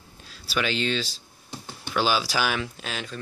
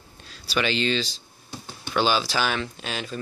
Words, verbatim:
That's what I use for a lot of the time, and if we